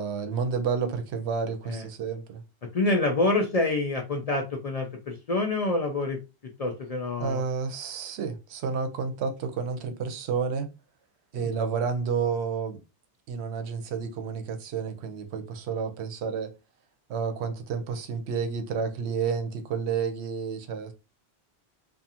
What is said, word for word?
Il mondo è bello perché è vario, questo Eh. sempre. Ma tu nel lavoro sei a contatto con altre persone o lavori piuttosto che no Uhm, sì, sono a contatto con altre persone e lavorando in un'agenzia di comunicazione, quindi poi puoi solo pensare a quanto tempo si impieghi tra clienti, colleghi, cioè